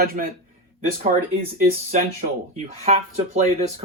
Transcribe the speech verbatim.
Judgment. This card is essential. You have to play this card.